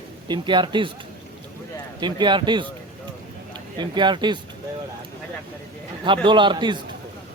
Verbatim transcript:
team K artist team K artist team K artist Abdul artist